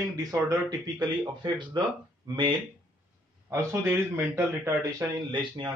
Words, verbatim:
disorder typically affects the male. Also, there is mental retardation in Leishmaniasis.